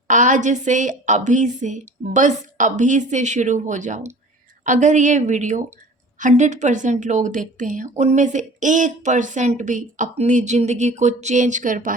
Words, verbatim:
आज से, अभी से, बस अभी से शुरू हो जाओ। अगर ये वीडियो हंड्रेड परसेंट लोग देखते हैं, उनमें से एक परसेंट भी अपनी ज़िंदगी को चेंज कर पाए